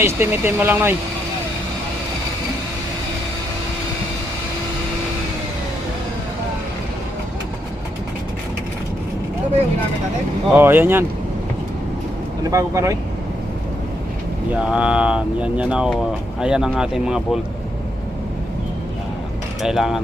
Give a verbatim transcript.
Estimate mo lang, Noy. Ito ba yung ginamit natin? Oo, oh, yan yan. Ano bago pa, Noy? Yan, yan yan na. Oh. Ayan ang ating mga bolt. Kailangan